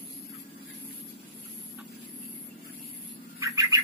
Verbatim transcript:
(no speech)